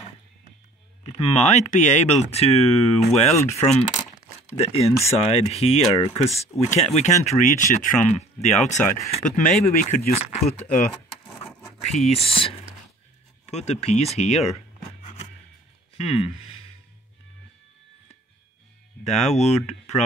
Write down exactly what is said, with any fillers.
it might be able to weld from the inside here, because we can't we can't reach it from the outside. But maybe we could just put a piece put a piece here. Hmm. That would probably